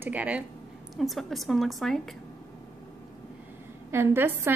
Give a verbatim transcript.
to get it. That's what this one looks like. And this scent